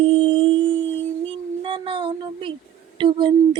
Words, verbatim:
ನಿನ್ನ ನಾನು ಬಿಟ್ಟು ಬಂದೆ.